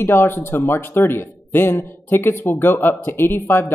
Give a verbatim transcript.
dollars until March thirtieth. Then, tickets will go up to eighty-five dollars